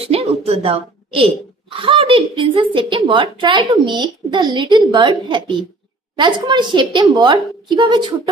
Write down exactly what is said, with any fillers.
প্রশ্নের উত্তর দাও। এ, how did Princess September try to make the little bird happy? রাজকুমারী সেপ্টেম্বর কিভাবে ছোট্ট